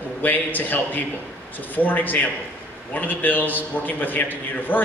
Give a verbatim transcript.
a way to help people. So for an example, one of the bills working with Hampton University